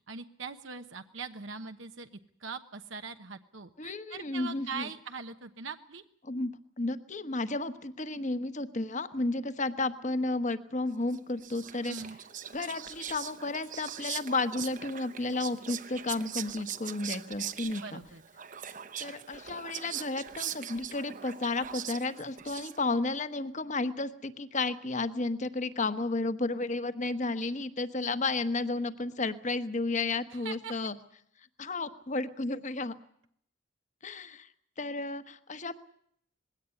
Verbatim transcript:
आणि त्याच वेळेस आपल्या घरामध्ये जर इतका पसारा राहतो, तर हं. तेव्हा काय हालत होते ना आपली? अं, नक्की माझ्या बाबतीत तर हे नेहमीच होते हां. म्हणजे कसं आता आपण अ, वर्क फ्रॉम होम करतो, तर घरातली कामं बऱ्याचदा आपल्याला बाजूला ठेवून आपल्याला ऑफिसचं काम कंप्लीट करून द्यायचं असते, नाही का? बरोबर. तर अशा वेळेला घरात ना सगळीकडे पसारा पसाराच असतो आणि पाहुण्याला नेमकं माहीत असते, की काय, की आज यांच्याकडे कामं बरोबर वेळेवर नाही झालेली, तर चला बा यांना जाऊन आपण सरप्राईज देऊया, या थोडंसं हां, ऑकवर्ड करूया. तर अ, अशा